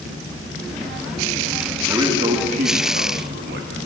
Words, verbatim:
There is no peace.